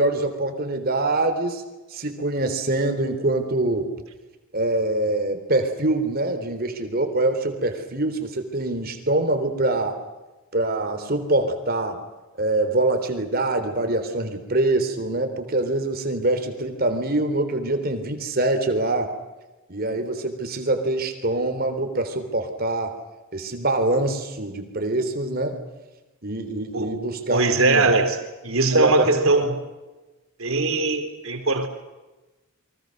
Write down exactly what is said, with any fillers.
maiores oportunidades, se conhecendo enquanto é, perfil, né, de investidor, qual é o seu perfil, se você tem estômago para suportar é, volatilidade, variações de preço, né, porque às vezes você investe trinta mil, no outro dia tem vinte e sete lá, e aí você precisa ter estômago para suportar esse balanço de preços, né, e, e, e buscar... Pois é, Alex, e isso é uma questão bem, bem importante.